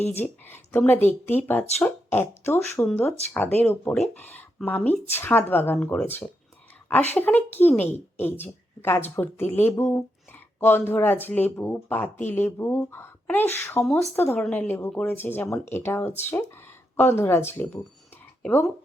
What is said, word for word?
এই যে তোমরা দেখতেই পাচ্ছ এত সুন্দর ছাদের উপরে মামি ছাদ বাগান করেছে। আর সেখানে কি নেই, এই যে গাছ ভর্তি লেবু, গন্ধরাজ লেবু, পাতি লেবু, মানে সমস্ত ধরনের লেবু করেছে। যেমন এটা হচ্ছে গন্ধরাজ লেবু এবং